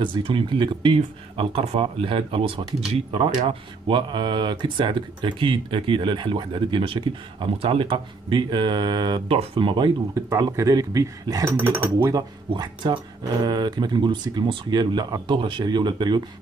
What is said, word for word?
الزيتون يمكن لك تضيف القرفه لهذه الوصفه، كتجي رائعه وكتساعدك اكيد اكيد على الحل واحد العدد ديال المشاكل المتعلقه بالضعف في المبيض، وكتتعلق كذلك بالحجم ديال البويضه، وحتى كما كنقولوا السيكل المنستريال ولا الدوره الشهريه ولا البريود